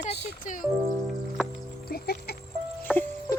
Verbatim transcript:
touch it too.